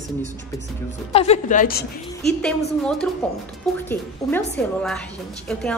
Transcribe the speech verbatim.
nisso de perseguir os outros. É verdade. E temos um outro ponto. Por quê? O meu celular, gente, eu tenho